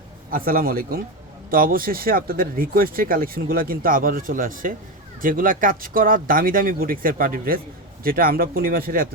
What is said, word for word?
আসসালামু আলাইকুম। তো অবশেষে আপনাদের রিকোয়েস্টের কালেকশনগুলো কিন্তু আবারও চলে আসছে, যেগুলো কাজ করা দামি দামি বুটিক্সের পার্টি ড্রেস, যেটা আমরা পূর্ণিমাসের